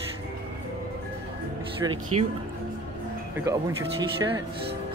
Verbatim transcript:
This is really cute. We've got a bunch of t-shirts.